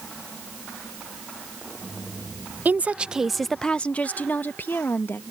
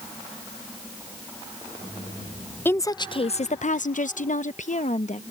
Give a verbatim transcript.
In such cases, the passengers do not appear on deck.